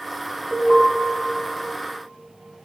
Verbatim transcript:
(no speech)